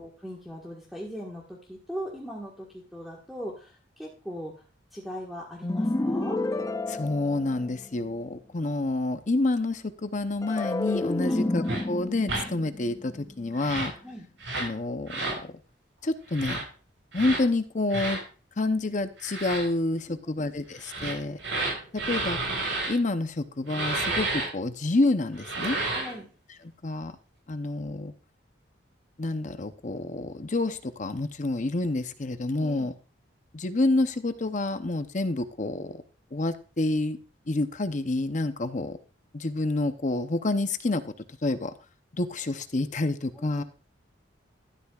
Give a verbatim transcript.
雰囲気はどうですか？以前の時と今の時とだと、結構違いはありますか？そうなんですよ。この今の職場の前に同じ学校で勤めていた時には、はい。あの、ちょっとね、本当にこう感じが違う職場ででして、例えば今の職場はすごくこう自由なんですね。はい。なんか、あの、なんだろう、こう、上司とかはもちろんいるんですけれどええ。も、自分の仕事がもう全部こう終わっている限り、なんかこう、自分のこう他に好きなこと、例えば読書していたりとか、